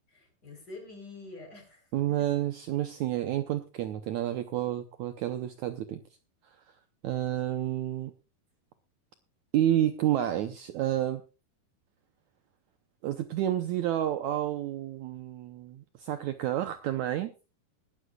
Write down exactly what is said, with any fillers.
Eu sabia. Mas, mas sim, é, é em ponto pequeno, não tem nada a ver com, a- com aquela dos Estados Unidos. Hum, e que mais? Hum, podíamos ir ao, ao hum, Sacré-Cœur também.